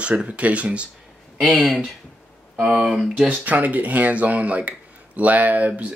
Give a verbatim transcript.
certifications, and um, just trying to get hands-on like labs